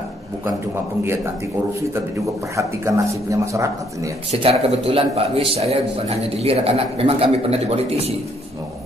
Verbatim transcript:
bukan cuma penggiat anti korupsi, tapi juga perhatikan nasibnya masyarakat ini ya. Secara kebetulan Pak Wis, saya bukan hanya dilihat karena memang kami pernah di politisi. Oh.